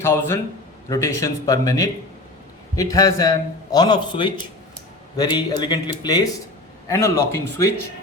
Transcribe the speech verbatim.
thousand rotations per minute. It has an on-off switch, very elegantly placed, and a locking switch.